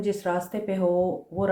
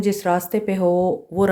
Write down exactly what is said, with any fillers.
जिस रास्ते पे हो वो